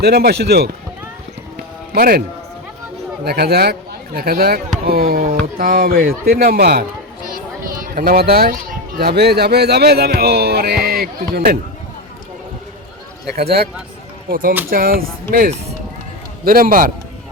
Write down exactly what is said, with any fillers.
দুই নম্বর সুযোগ মারেন দেখা যাক দেখা যাক ও তাও মিস তিন নম্বর ঠান্ডা মাথায় যাবে যাবে যাবে যাবে ও রে একটু জন্য দেখা যাক প্রথম চান্স মিস দুই নম্বর